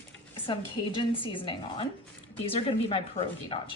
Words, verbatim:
some Cajun seasoning on. These are gonna be my pierogi nachos.